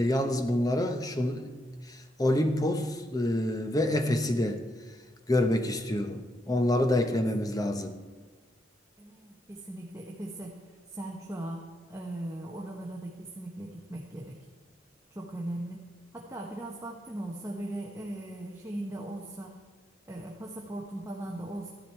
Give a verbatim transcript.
Yalnız bunlara şunu, Olimpos ve Efes'i de görmek istiyorum. Onları da eklememiz lazım. Kesinlikle Efes'e, Selçuk'a, e, oralara da kesinlikle gitmek gerek. Çok önemli. Hatta biraz vaktin olsa, böyle e, şeyinde olsa, e, pasaportun falan da olsa,